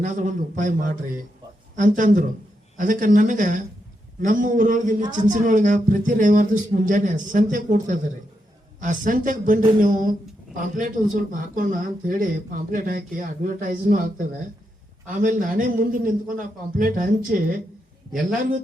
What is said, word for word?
ಏನಾದರೂ ಒಂದು ಉಪಾಯ ಮಾಡ್ರಿ ಅಂತಂದ್ರು. ಅದಕ್ಕೆ ನನಗೆ ನಮ್ಮ ಊರೊಳಗೆ ಇಲ್ಲಿ ಚಿಂಚನೊಳಗೆ ಪ್ರತಿ ರವಿವಾರ ದಿವಸ ಮುಂಜಾನೆ ಸಂತೆ ಕೊಡ್ತಾ ಇದ್ದಾರೆ. ಆ ಸಂತೆಗೆ ಬನ್ರಿ ನೀವು, ಪಾಂಪ್ಲೆಟ್ ಒಂದು ಸ್ವಲ್ಪ ಹಾಕೋಣ ಅಂತ ಹೇಳಿ ಪಾಂಪ್ಲೆಟ್ ಹಾಕಿ ಅಡ್ವರ್ಟೈಸ್ನು ಆಗ್ತದೆ. ಆಮೇಲೆ ನಾನೇ ಮುಂದೆ ನಿಂತ್ಕೊಂಡು ಆ ಪಾಂಪ್ಲೆಟ್ ಹಂಚಿ ಎಲ್ಲರಿಗೂ